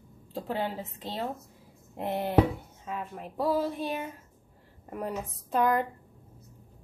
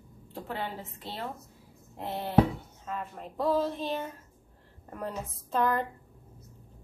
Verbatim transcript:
to put on the scale. And I have my bowl here. I'm going to start